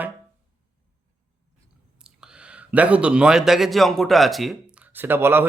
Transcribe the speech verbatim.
দেখো তো নয়ের দাগের যে অঙ্কটা আছে সেটা বলা